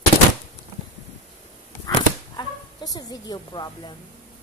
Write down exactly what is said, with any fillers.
Ah, just a video problem.